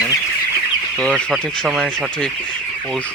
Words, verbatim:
তো সঠিক সময়ে সঠিক ঔষধ